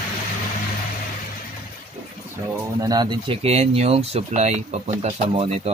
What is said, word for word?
So, una natin checkin yung supply papunta sa monitor.